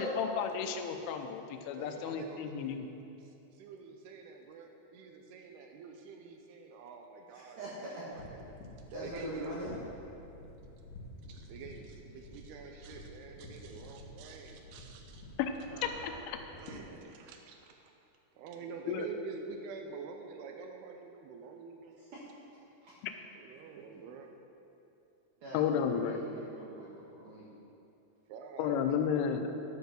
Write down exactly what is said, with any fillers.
His whole foundation will crumble because that's the only thing he knew. See what he's saying that, bro? He isn't saying that. You're assuming he's saying, oh my God. That's not what running. They gave this weak ass shit, man. They gave the wrong thing. I don't even know if they gave this weak ass baloney. Like, I don't know if you know baloney. Hold on, bro. Hold on, let me.